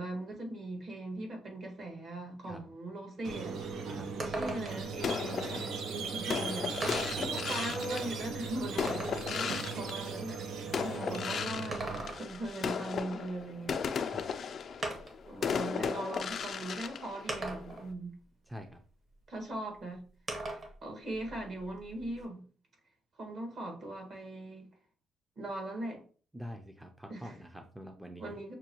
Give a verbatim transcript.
มันก็จะมีเพลงที่แบบเป็นกระแสขคอรังบโรเซ่อะชื่ออะไรนะเอฟังมันอยู่นั่นประมาณประมาณนั้นน่ะแบบว่าเพลินๆฟังเพลินๆอะไรเงี้ยแต่เราลองฟังไม่ได้พอดีอ่ะอืมใช่ครับ ถ้าชอบนะ โอเคค่ะ เดี๋ยววันนี้พี่คงต้องขอตัวไปนอนแล้วแหละ ได้สิครับ พักผ่อนนะครับสำหรับวันวันี้นนี้ก็